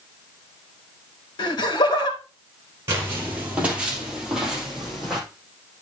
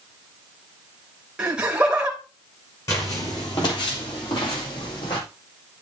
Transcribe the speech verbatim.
(no speech)